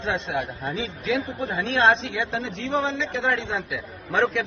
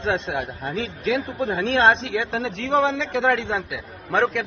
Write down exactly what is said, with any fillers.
ಹನಿ ಜೇನುತುಪ್ಪದ ಹನಿ ಹಾಸಿಗೆ ತನ್ನ ಜೀವವನ್ನೇ ಕೆದರಾಡಿದಂತೆ ಮರು